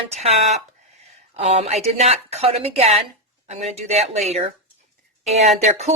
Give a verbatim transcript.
on top. Um, I did not cut them again. I'm going to do that later. And they're cool.